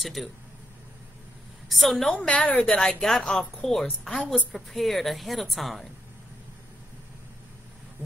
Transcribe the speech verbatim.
to do. So no matter that I got off course, I was prepared ahead of time.